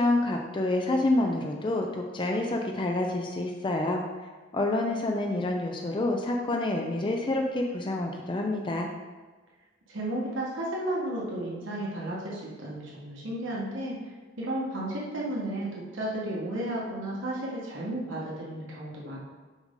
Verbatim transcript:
특정 각도의 사진만으로도 독자 해석이 달라질 수 있어요. 언론에서는 이런 요소로 사건의 의미를 새롭게 구성하기도 합니다. 제목이나 사진만으로도 인상이 달라질 수 있다는 게 정말 신기한데, 이런 방식 때문에 독자들이 오해하거나 사실을 잘못 받아들이는 경우도 많아요.